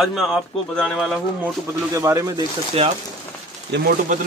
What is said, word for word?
आज मैं आपको बताने वाला हूँ मोटू पतलू के बारे में। देख सकते हैं आप, ये मोटू पतलू